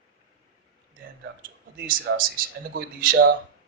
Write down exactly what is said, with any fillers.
ध्यान राखજો બધી જ રાશિ છે અને કોઈ દિશા